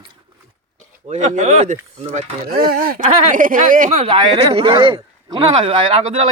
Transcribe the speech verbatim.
ওই হেঙ্গে রই দে আমরা বাইতে রে কোন যায় রে কোন লাগে আর কত